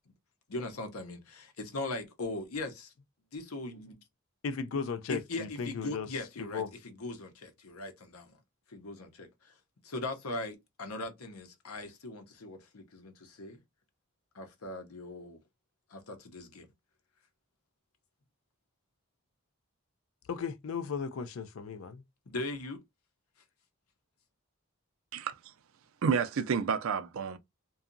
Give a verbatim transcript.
Do you understand what I mean? It's not like, oh, yes, this will... If it goes unchecked, if, yeah, you if think it go, just yes, you're evolve. right. If it goes unchecked, you're right on that one. If it goes unchecked. So that's why another thing is I still want to see what Flick is going to say after the whole, after today's game. Okay, no further questions from me, man. Do you? Me, I still think Barca are bomb.